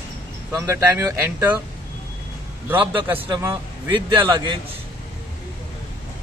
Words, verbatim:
From the time you enter, drop the customer with their luggage